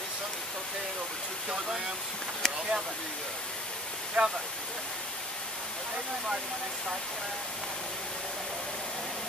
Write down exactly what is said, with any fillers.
Something cocaine over two kilograms. Kevin. Kevin. Everybody on this side.